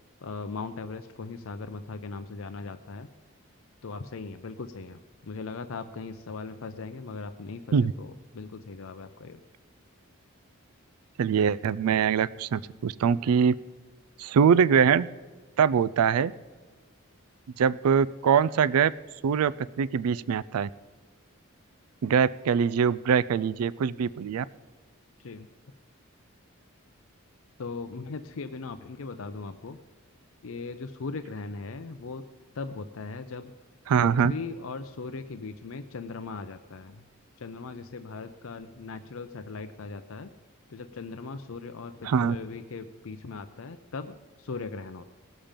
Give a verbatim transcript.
Mount Everest को ही सागर मथा के नाम से जाना जाता है। तो आप सही हैं, बिल्कुल सही हैं। मुझे लगा था आप कहीं इस सवाल में फंस जाएंगे, मगर आप नहीं फंसे, हम्म, तो बिल्कुल सही जवाब है आपका ये। चलिए अब मैं अगला क्वेश्चन आपसे पूछता हूँ कि सूर्य ग्रहण तब होता है जब कौन सा ग्रह सूर्य और पृथ्वी के बीच में आता है? ग्रह कह लीजिए, उपग्रह कह लीजिए, कुछ भी बोलिए आप। ठीक, तो मैं तो ये बिना ऑप्शन के बता दूं आपको, ये जो सूर्य ग्रहण है वो तब होता है जब हाँ हाँ। पृथ्वी और सूर्य के बीच में चंद्रमा आ जाता है। चंद्रमा जिसे भारत का नेचुरल सैटेलाइट कहा जाता है, तो जब चंद्रमा सूर्य और हाँ, पृथ्वी के बीच में आता है तब सूर्य ग्रहण होता है।